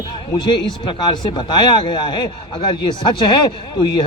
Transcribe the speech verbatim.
मुझे इस प्रकार से बताया गया है। अगर ये सच है तो यह